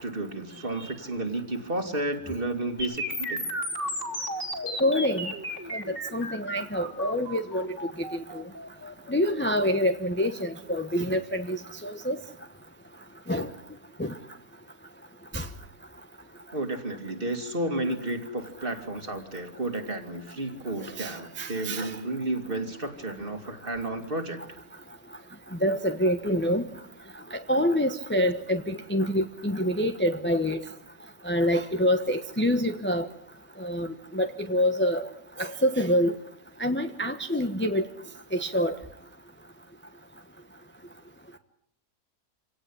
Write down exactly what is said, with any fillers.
tutorials, from fixing a leaky faucet to learning basic coding. Coding, uh, that's something I have always wanted to get into. Do you have any recommendations for beginner friendly resources? Oh, definitely. There's so many great p- platforms out there. Code Academy, Free Code Camp. They're really well structured and offer hand-on project. That's a great to know. I always felt a bit inti- intimidated by it, uh, like it was the exclusive club, um, but it was uh, accessible. I might actually give it a shot.